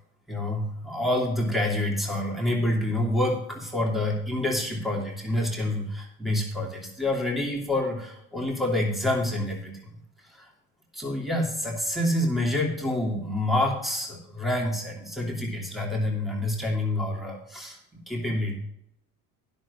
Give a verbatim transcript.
You know, all the graduates are unable to, you know, work for the industry projects, industrial based projects. They are ready for only for the exams and everything. So yeah, success is measured through marks, ranks, and certificates rather than understanding or uh, capability.